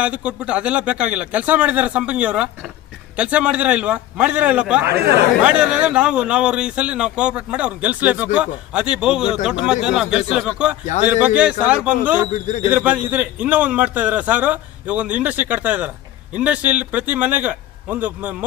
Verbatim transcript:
ಅದಕ್ಕೆ ಕೊಟ್ಬಿಟ್ಟು ಅದೆಲ್ಲ ಬೇಕಾಗಿಲ್ಲ. ಕೆಲಸ ಮಾಡಿದಾರೆ ಸಂಪಂಗಿ ಅವರ, ಕೆಲಸ ಮಾಡಿದಿರಾ ಇಲ್ವಾ? ಮಾಡಿದಿರಾ ಇಲ್ಲಪ್ಪ? ಮಾಡಿದ್ರೆ ನಾವು ನಾವು ಅವ್ರ ಈ ಸಲ ನಾವು ಕೋಆಪರೇಟ್ ಮಾಡಿ ಅವ್ರನ್ನ ಗೆಲ್ಸಲೇಬೇಕು. ಅದೇ ಬಹು ದೊಡ್ಡ ಮಾತು, ನಾವು ಗೆಲ್ಸಲೇಬೇಕು. ಇದ್ರ ಬಗ್ಗೆ ಸಾರ್ ಬಂದು ಇದ್ರ ಇದ್ರ ಇನ್ನೂ ಒಂದು ಮಾಡ್ತಾ ಇದಾರೆ ಸಾರು. ಇವಾಗ ಒಂದು ಇಂಡಸ್ಟ್ರಿ ಕಟ್ತಾ ಇದಾರೆ. ಇಂಡಸ್ಟ್ರಿಯಲ್ಲಿ ಪ್ರತಿ ಮನೆಗೆ ಒಂದು